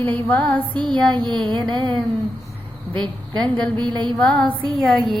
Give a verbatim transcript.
விலைவாசியாயேன வெட்கங்கள் விலைவாசியாயே